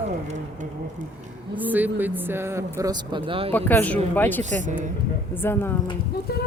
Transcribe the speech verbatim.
Сипеться, розпадається. Покажу, бачите, за нами.